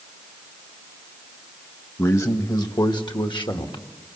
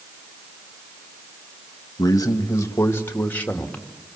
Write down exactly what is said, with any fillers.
Raising his voice to a shout